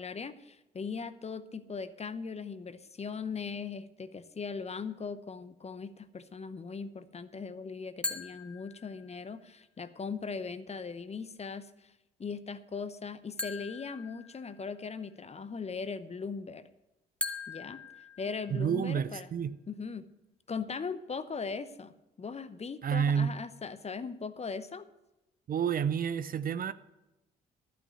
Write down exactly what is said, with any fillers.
área, veía todo tipo de cambios, las inversiones este, que hacía el banco con, con estas personas muy importantes de Bolivia que tenían mucho dinero, la compra y venta de divisas y estas cosas. Y se leía mucho, me acuerdo que era mi trabajo leer el Bloomberg, ¿ya? Leer el Bloomberg Bloomberg, para... sí. Ujú. Contame un poco de eso. ¿Vos has visto, Ah, has- has- sabes un poco de eso? uy, a mí ese tema.